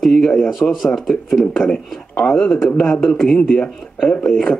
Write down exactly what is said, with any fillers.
kiiga ayaa soo saartay filimkani caadada gabdhaha dalka Hindiya ceeb ay ka